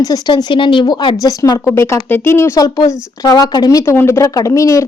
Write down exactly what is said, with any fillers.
ಕನ್ಸಿಸ್ಟೆನ್ಸಿನ ನೀವು ಅಡ್ಜಸ್ಟ್ ಮಾಡ್ಕೋಬೇಕಾಗ್ತೈತಿ. ನೀವು ಸ್ವಲ್ಪ ರವಾ ಕಡಿಮೆ ತಗೊಂಡಿದ್ರೆ ಕಡಿಮೆ ನೀರು